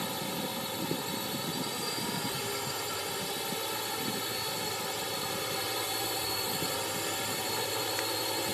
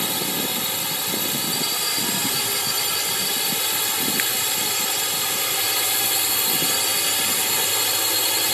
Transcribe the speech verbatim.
(no speech)